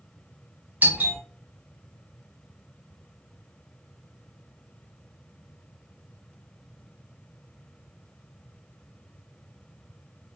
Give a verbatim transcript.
(no speech)